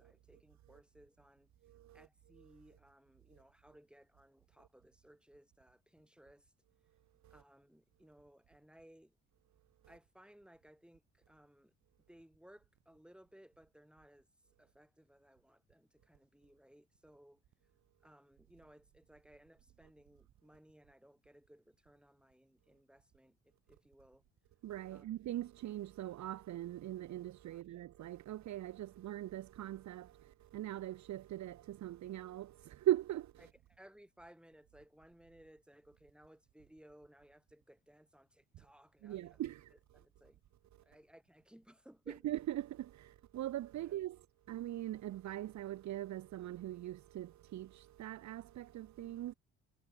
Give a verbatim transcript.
I've taken courses on Etsy, um, you know, how to get on top of the searches, uh, Pinterest, um, you know, and I I find like I think um, they work a little bit, but they're not as effective as I want them to kind of be, right? So, um, you know, it's it's like I end up spending money and I don't get a good return on my in, investment, if if you will. Right, Um, and things change so often in the industry that it's like, okay, I just learned this concept and now they've shifted it to something else. like every five minutes, like one minute it's like, okay, now it's video, now you have to go dance on TikTok, now you Yeah. have to do this, and it's like I, I can't keep up. Well, the biggest, I mean, advice I would give as someone who used to teach that aspect of things